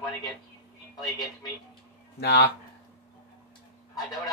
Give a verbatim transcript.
Want to get play against me? Nah. I don't